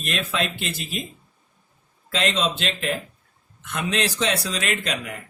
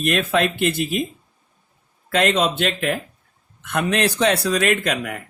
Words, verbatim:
ये फाइव के जी की का एक ऑब्जेक्ट है, हमने इसको एक्सेलरेट करना है।